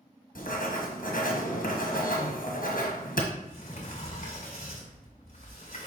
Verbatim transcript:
(no speech)